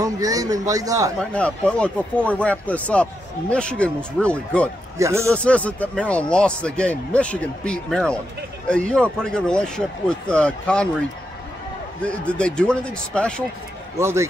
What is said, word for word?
home game and might not. Might not. But look, before we wrap this up, Michigan was really good. Yes. This isn't that Maryland lost the game. Michigan beat Maryland. Uh, you have a pretty good relationship with uh, Connery. Did they do anything special? Well, they